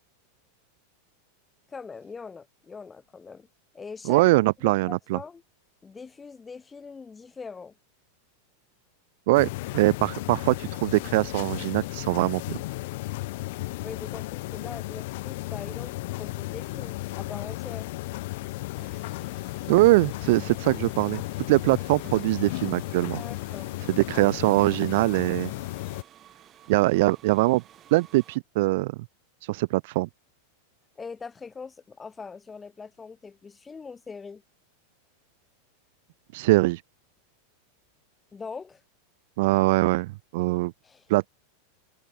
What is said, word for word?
Quand même, il y en a, il y en a quand même. Et chaque Ouais, il y en a plein, il y en a plein. plateforme diffuse des films différents. Ouais, et par- parfois tu trouves des créations originales qui sont vraiment bien. Oui, d'autant plus que là, Netflix, par exemple, propose des films à part entière. Ouais, c'est c'est de ça que je parlais. Toutes les plateformes produisent des films actuellement. D'accord. C'est des créations originales et il y a, il y a- il y a vraiment plein de pépites euh, sur ces plateformes. Et ta fréquence, enfin, sur les plateformes, t'es plus film ou série? Séries. Donc, Ah ouais, ouais. Euh,